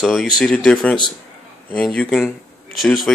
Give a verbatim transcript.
So you see the difference, and you can choose for